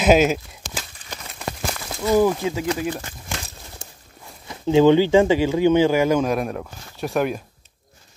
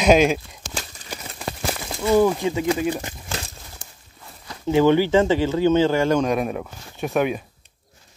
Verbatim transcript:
Uh, quieta, quieta, quieta. Devolví tanta que el río me había regalado una grande, loco. Yo sabía.